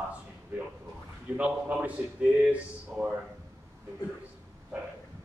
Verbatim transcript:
in real code. You know, nobody said this or maybe this.